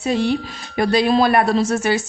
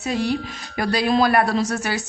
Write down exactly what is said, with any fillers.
aí, eu dei uma olhada nos exercícios